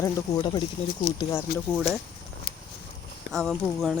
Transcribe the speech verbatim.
എൻ്റെ കൂടെ പഠിക്കുന്ന ഒരു കൂട്ടുകാരൻ്റെ കൂടെ അവൻ പോവുകയാണ്.